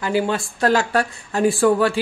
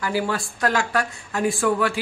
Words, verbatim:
आणि मस्त लागतात आणि सोबत